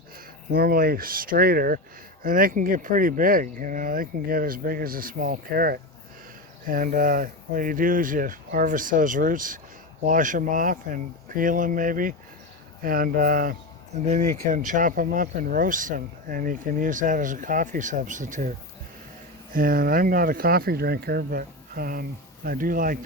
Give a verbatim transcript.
normally straighter, and they can get pretty big. You know, they can get as big as a small carrot. And uh, what you do is you harvest those roots, wash them off, and peel them maybe, and, uh, and then you can chop them up and roast them, and you can use that as a coffee substitute. And I'm not a coffee drinker, but um, I do like